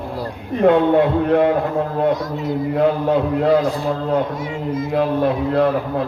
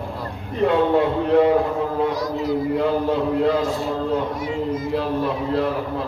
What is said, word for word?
Ya Allah ya Rahman Rahim, Ya Allah ya Rahman Rahim, Ya Allah ya Rahman